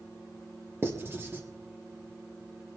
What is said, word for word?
(no speech)